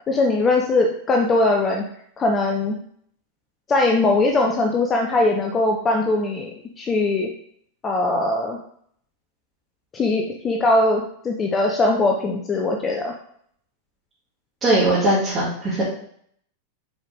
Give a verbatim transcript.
就是你认识更多的人，可能在某一种程度上，它也能够帮助你去呃提提高自己的生活品质，我觉得。对，我赞成。